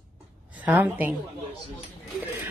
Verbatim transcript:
Something.